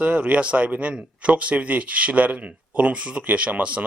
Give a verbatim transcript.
rüya sahibinin çok sevdiği kişilerin olumsuzluk yaşamasını,